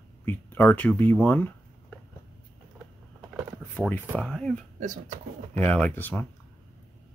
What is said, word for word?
R two B one. forty-five. This one's cool. Yeah, I like this one.